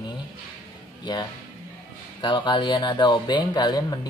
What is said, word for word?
ini ya. Kalau kalian ada obeng, kalian mending